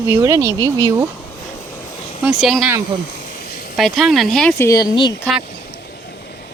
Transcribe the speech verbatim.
วิวแล้วนี่วิววิวเมืองเสียงน้ำพุ่นไปทางนั้นแห้งสินี่คัก